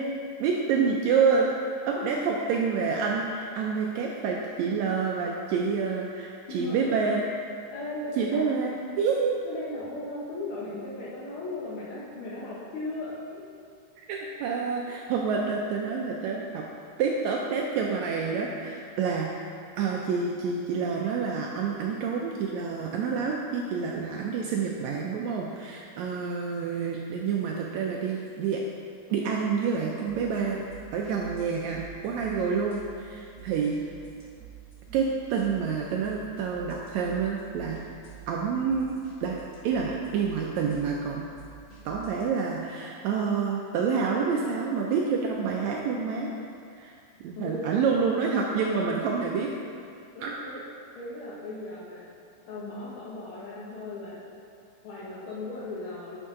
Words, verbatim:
biết tin gì chưa? Update thông tin về anh anh Mây Kép và chị L và chị chị bé bê. Chị bé bê à, hôm qua tôi, tôi nói là tôi học tiếp tới update cho mày đó là à, chị chị chị L nói là anh anh trốn chị L, anh nói láo với chị L là anh đi sinh Nhật Bản đúng không? À, nhưng mà thực ra là đi đi đi ăn với lại con bé ba ở gần nhà của hai người luôn. Thì cái tin mà tôi nói tao đọc thêm là ổng đã ý là đi ngoại tình mà còn tỏ vẻ là uh, tự hào lắm hay sao mà viết vô trong bài hát luôn má. Ảnh luôn luôn nói thật nhưng mà mình không hề biết.